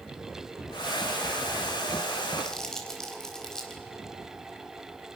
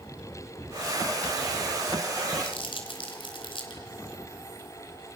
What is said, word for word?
(no speech)